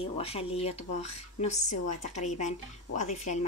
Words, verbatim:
وأخليه يطبخ نص سوا تقريبا، وأضيف له الماء